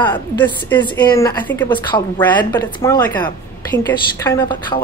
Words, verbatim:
Uh, this is in, I think it was called Red, but it's more like a pinkish kind of a color.